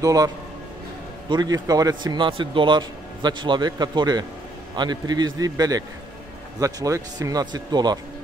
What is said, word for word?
долларов, других говорят семнадцать долларов за человек, который они привезли белек. За человек семнадцать долларов.